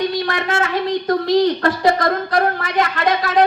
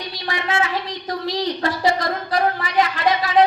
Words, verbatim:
मी मरणार आहे, मी तुम्ही कष्ट करून करून माझ्या हाडं काढ